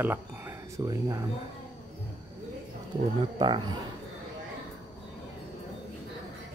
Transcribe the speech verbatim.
ลักสวยงามตัวหน้าต่าง